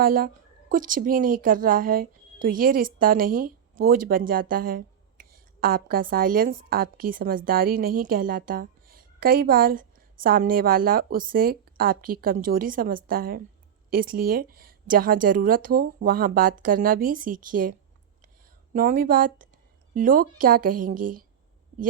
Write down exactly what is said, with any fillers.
वाला कुछ भी नहीं कर रहा है तो ये रिश्ता नहीं बोझ बन जाता है। आपका साइलेंस आपकी समझदारी नहीं कहलाता। कई बार सामने वाला उसे आपकी कमजोरी समझता है, इसलिए जहाँ ज़रूरत हो वहाँ बात करना भी सीखिए। नौवीं बात, लोग क्या कहेंगे।